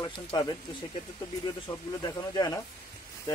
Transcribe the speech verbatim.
Collection পাবেন। তো সেক্ষেত্রে তো ভিডিওতে সবগুলো দেখানো যায় না।